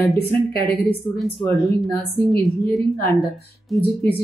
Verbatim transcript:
different category students who are doing nursing, engineering and U G P G